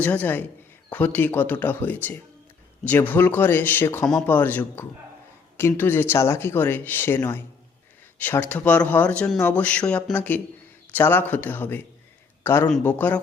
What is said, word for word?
বোঝা যায় ক্ষতি কতটা হয়েছে। যে ভুল করে সে ক্ষমা পাওয়ার যোগ্য, কিন্তু যে চালাকি করে সে নয়। স্বার্থপর হওয়ার জন্য অবশ্যই আপনাকে চালাক হতে হবে, কারণ বোকারা